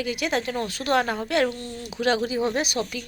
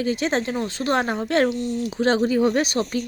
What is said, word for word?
গেছে, তার জন্য ওষুধও আনা হবে এবং ঘোরাঘুরি হবে, শপিং